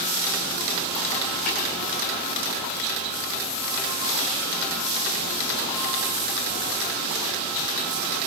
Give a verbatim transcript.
(no speech)